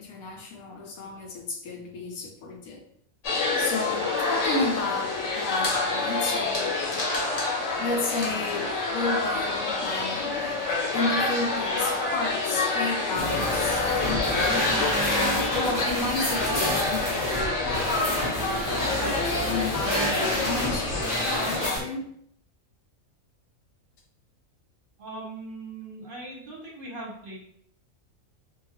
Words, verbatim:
international as long as it's going to be supported. So talking about that, let's say, let's say we're going in the Philippines, parks, playgrounds, well, in my city, Um, I don't think we have like